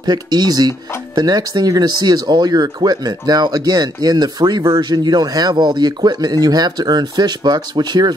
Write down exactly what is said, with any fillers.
pick easy, the next thing you're going to see is all your equipment. Now again, in the free version you don't have all the equipment and you have to earn fish bucks, which here is